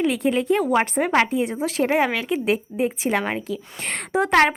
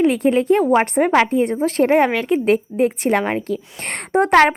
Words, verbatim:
লিখে লিখে হোয়াটসঅ্যাপে পাঠিয়েছে, তো সেটাই আমি আর কি দেখছিলাম আর কি। তো তারপর